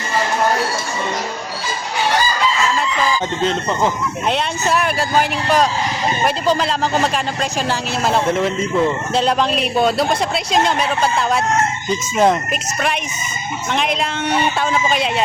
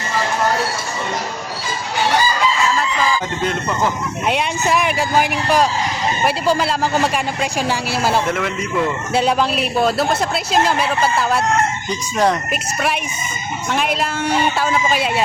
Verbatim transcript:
Salamat po. Ayan sir, good morning po. Pwede po malaman kung magkano presyo ng inyong manok? Dalawang libo. Dalawang libo. Doon po sa presyo nyo, meron pang tawad? Fix na. Fixed price. Mga ilang taon na po kaya yan?